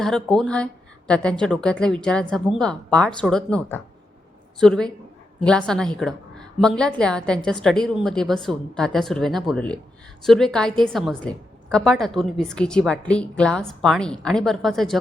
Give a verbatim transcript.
धारक कोण आहे? तात्यांच्या डोक्यातल्या विचारांचा भुंगा पाठ सोडत नव्हता. सुर्वे, ग्लास आणा इकडं. बंगल्यातल्या त्यांच्या स्टडी रूममध्ये बसून तात्या सुर्वेंना बोलवले. सुर्वे काय ते समजले. कपाटातून विस्कीची बाटली, ग्लास, पाणी आणि बर्फाचा जग